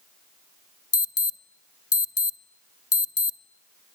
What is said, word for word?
(no speech)